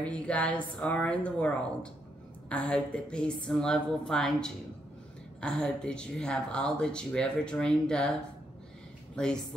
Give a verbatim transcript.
Wherever you guys are in the world, I hope that peace and love will find you. I hope that you have all that you ever dreamed of. Please